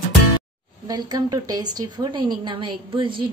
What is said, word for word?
Welcome to tasty food. இன்னைக்கு நம்ம egg bhurji